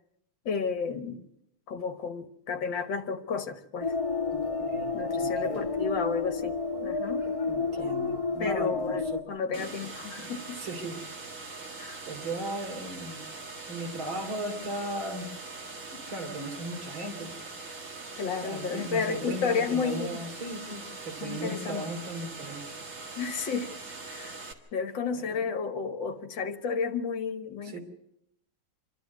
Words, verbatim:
eh, como concatenar las dos cosas, pues, nutrición deportiva o algo así. Ajá. Entiendo. Pero no, no, cuando tenga tiempo. Sí. Pues yo en, en mi trabajo está, claro, conocí mucha gente. Claro, pero la historia es muy, sí, sí, muy interesante. Sí. Debes conocer eh, o, o, o escuchar historias muy, muy, sí.